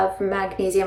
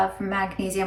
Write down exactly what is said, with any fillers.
of magnesium